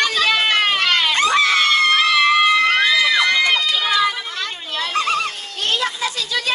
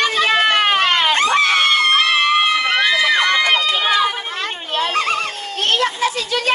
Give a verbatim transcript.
Julian! Iiyak na si Julian!